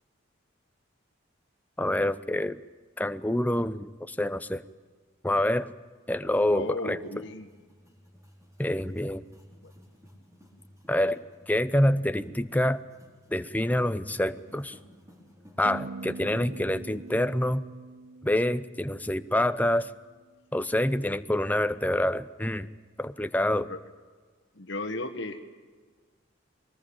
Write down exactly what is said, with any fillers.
A ver, que canguro, no sé, no sé. Vamos a ver, el lobo, Oh, correcto. bien. Bien, bien. A ver, ¿qué característica define a los insectos? A, que tienen esqueleto interno. B, que tienen seis patas. O C, que tienen columna vertebral. Mm, complicado. Yo digo que